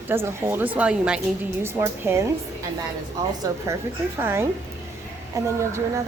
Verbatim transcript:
It doesn't hold as well. You might need to use more pins, and that is also perfectly fine. And then you'll do another